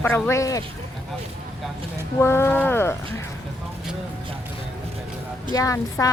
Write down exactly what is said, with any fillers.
ประเวศเวอร์ย่านซ่า